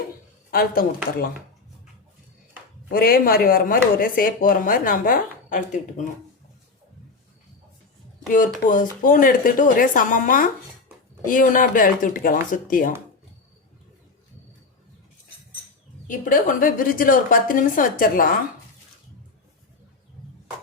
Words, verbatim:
அழுத்தம் கொடுத்துடலாம். ஒரே மாதிரி வர மாதிரி ஒரே சேப் வர மாதிரி நாம் அழுத்தி விட்டுக்கணும். இப்படி ஒரு ஸ்பூன் எடுத்துக்கிட்டு ஒரே சமமாக ஈவனாக அப்படியே அழுத்தி விட்டுக்கலாம் சுற்றியும். இப்படியே கொண்டு போய் ஃப்ரிட்ஜில் ஒரு பத்து நிமிஷம் வச்சிடலாம்.